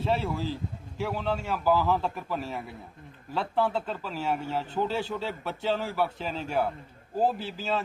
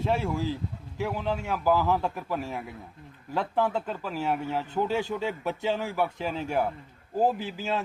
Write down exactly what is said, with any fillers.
ਸ਼ਾਹੀ ਹੋਈ ਕਿ ਉਹਨਾਂ ਦੀਆਂ ਬਾਹਾਂ ਤੱਕ ਭੰਨੀਆਂ ਗਈਆਂ, ਲੱਤਾਂ ਤੱਕ ਭੰਨੀਆਂ ਗਈਆਂ, ਛੋਟੇ ਛੋਟੇ ਬੱਚਿਆਂ ਨੂੰ ਹੀ ਬਖਸ਼ਿਆ ਨਹੀਂ ਗਿਆ। ਉਹ ਬੀਬੀਆਂ